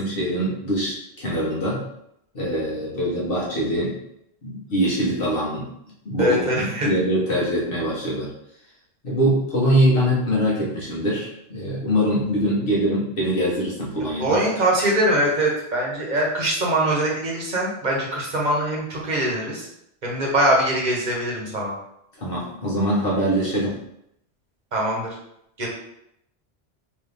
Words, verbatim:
Şehrin dış kenarında, eee, böyle bahçeli, yeşillik alan Evet, bol evet. yerleri tercih etmeye başladılar. E, bu Polonya'yı ben hep merak etmişimdir. Eee, umarım bir gün gelirim, beni gezdirirsin Ya, Polonya'da. Polonya'yı tavsiye ederim. Evet, evet. Bence eğer kış zamanı özellikle gelirsen bence kış zamanı hem çok eğleniriz hem de bayağı bir yeri gezdirebilirim sana. Tamam, o zaman haberleşelim. Tamamdır. Gel.